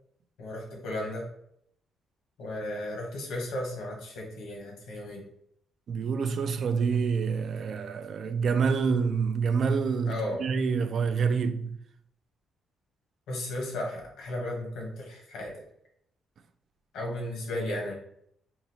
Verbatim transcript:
ورحت بولندا، ورحت سويسرا بس ما قعدتش فيها كتير، يعني قعدت فيها يومين. بيقولوا سويسرا دي آه، جمال جمال اه، طبيعي غ- غريب. بس سويسرا أح- أحلى بلد ممكن تروح في حياتك، أو بالنسبة لي أنا.